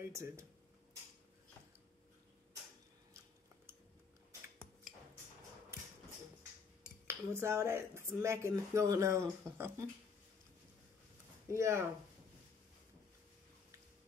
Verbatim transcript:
Noted. What's all that smacking going on? Yeah.